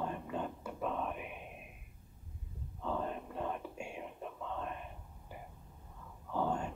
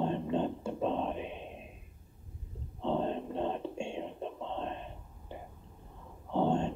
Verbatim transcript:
I'm not the body. I'm not even the mind. I'm